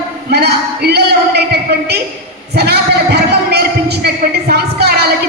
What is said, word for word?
మన ఇళ్లలో ఉండేటటువంటి సనాతన ధర్మం నేర్పించినటువంటి సంస్కారాలకి